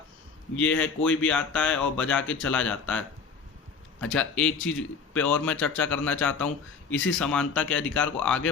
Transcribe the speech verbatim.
ये है कोई भी आता है और बजा के चला जाता है। अच्छा, एक चीज़ पे और मैं चर्चा करना चाहता हूँ, इसी समानता के अधिकार को आगे